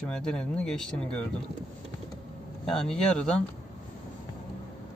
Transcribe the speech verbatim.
denediğinde geçtiğini gördüm. Yani yarıdan